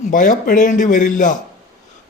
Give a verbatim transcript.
ഭയപ്പെടേണ്ടി വരില്ല.